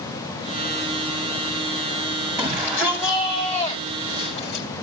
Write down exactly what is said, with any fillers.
Come on!